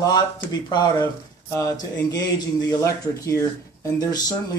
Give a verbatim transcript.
A lot to be proud of uh, to engaging the electorate here, and there's certainly